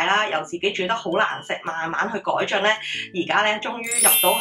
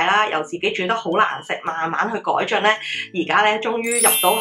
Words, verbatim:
啦，由自己煮得好難食，慢慢去改進咧，而家咧終於入到